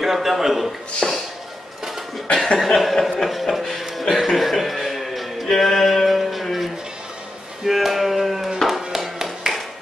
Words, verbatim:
Grab demo look. Yay! Yay!